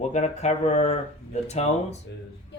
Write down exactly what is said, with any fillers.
We're gonna cover the tones.